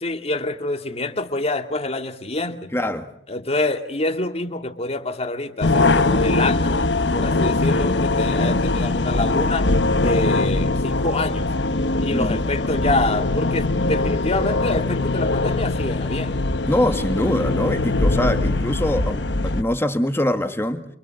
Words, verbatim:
Sí, y el recrudecimiento fue ya después el año siguiente. Claro. Entonces, y es lo mismo que podría pasar ahorita, el año, por así decirlo, que haya tenido una laguna de cinco años. Y los efectos ya, porque definitivamente los efectos de la pandemia siguen habiendo. No, sin duda, ¿no? Y, o sea, incluso no se hace mucho la relación